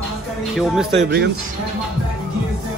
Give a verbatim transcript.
Yo, Mister Übrigens.